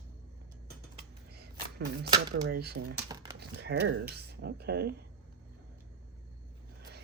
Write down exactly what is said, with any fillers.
Hmm, separation. Curse. Okay.